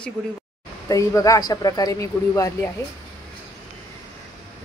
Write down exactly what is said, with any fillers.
गुढी. तरी बघा अशा प्रकारे मी गुढी उभारली आहे.